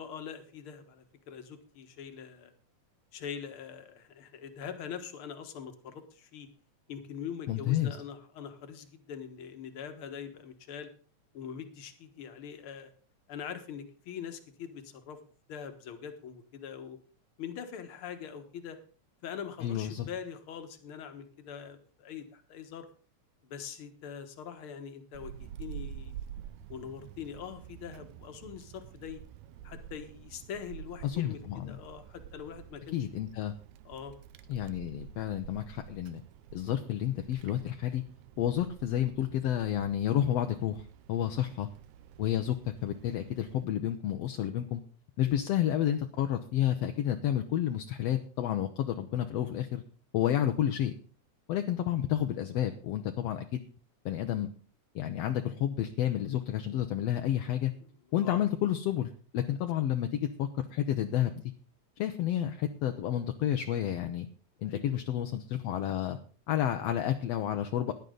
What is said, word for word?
آه، آه، لأ في دهب على فكرة زوجتي شايلة شايلة إح دهبها نفسه أنا أصلًا ما اتفرّطتش فيه، يمكن من يوم ما اتجوزنا ممتاز. أنا أنا حريص جدًا إن إن دهبها ده يبقى متشال وما أمدّش إيدي عليه. آآ أنا عارف إن في ناس كتير بيتصرّفوا في دهب زوجاتهم وكده ومن دافع الحاجة أو كده، فأنا ما أيوه خطرش في بالضبط. بالي خالص إن أنا أعمل كده في أي تحت أي ظرف. بس أنت صراحة يعني أنت وجّهتني ونوّرتني. آه في دهب، وأظن الظرف ده حتى يستاهل الواحد أظن يعمل كده. طبعًا. آه، حتى لو الواحد ما كانش أكيد أنت آه. يعني فعلًا أنت معاك حق، لإن الظرف اللي أنت فيه في الوقت الحالي هو ظرف زي ما تقول كده يعني يا روح وبعضك روح، هو صحة وهي زوجتك، فبالتالي أكيد الحب اللي بينكم والأسرة اللي بينكم مش بالسهل أبدًا إن أنت تفرّط فيها، فأكيد أنت بتعمل كل المستحيلات طبعًا، وقدر ربنا في الأول وفي الآخر هو يعلو كل شيء، ولكن طبعًا بتاخد بالأسباب، وأنت طبعًا أكيد بني آدم يعني عندك الحب الكامل لزوجتك عشان تقدر تعمل لها أي حاجة، وأنت آه. عملت كل السُبل، لكن طبعًا لمّا تيجي تفكّر في حتّة الدهب دي، شايف إن هي حتّة تبقى منطقية شوية، يعني أنت أكيد أيوه. مش هتاخدوا مثلًا تصرفوا على على على أكل أو على شُرب